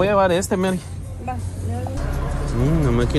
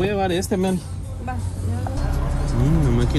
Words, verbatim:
Voy a llevar este, Mel. Va. Mm, una máquina.